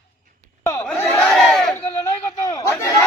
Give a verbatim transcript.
నాయకత్వం